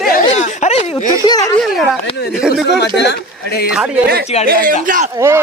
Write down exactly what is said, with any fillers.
అరే